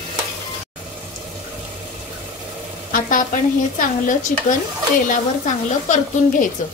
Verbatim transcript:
आता आपण हे चांगलं चिकन तेलावर चांगलं परतून घ्यायचं।